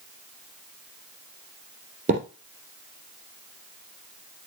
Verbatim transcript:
(no speech)